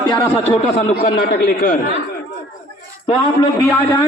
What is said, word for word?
प्यारा सा छोटा सा नुक्कड़ नाटक लेकर, तो आप लोग भी आ जाएं।